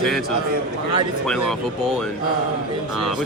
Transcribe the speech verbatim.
chance of playing a lot of football and uh,